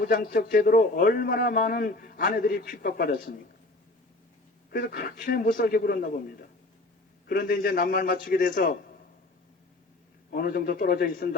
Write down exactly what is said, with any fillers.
부장적 제도로 얼마나 많은 아내들이 핍박받았습니까? 그래서 그렇게 못 살게 굴었나 봅니다. 그런데 이제 낱말 맞추게 돼서 어느 정도 떨어져 있은